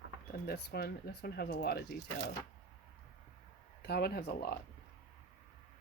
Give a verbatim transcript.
than this one. This one has a lot of detail. That one has a lot.